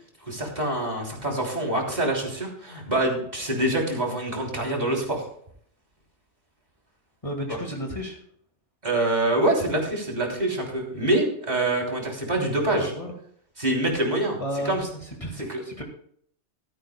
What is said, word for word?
Du coup, certains, certains enfants ont accès à la chaussure, bah, tu sais déjà qu'ils vont avoir une grande carrière dans le sport. Ouais, bah du coup, c'est de la triche. Euh, ouais, c'est de la triche, c'est de la triche un peu. Mais, euh, comment dire, c'est pas du dopage. Ouais. C'est mettre les moyens. C'est comme, Bah, c'est pire. c'est que, C'est pire.